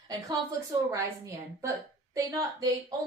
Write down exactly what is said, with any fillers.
and conflicts will arise in the end. But they not they only